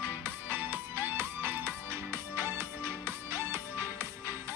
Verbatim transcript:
(no speech)